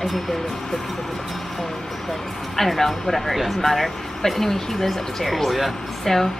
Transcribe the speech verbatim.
I think they're the people who own the place. I don't know, whatever, it yeah. doesn't matter. But anyway, he lives upstairs. Cool, yeah. So